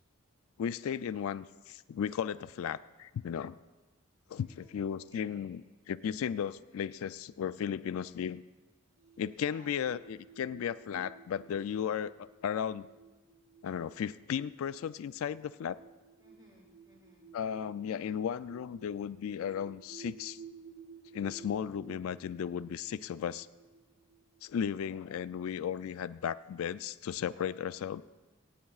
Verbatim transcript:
We stayed in one. We call it a flat. You know, if you seen if you seen those places where Filipinos live, it can be a it can be a flat, but there you are around I don't know fifteen persons inside the flat. Um, yeah, in one room there would be around six. In a small room, imagine there would be six of us living, and we only had back beds to separate ourselves.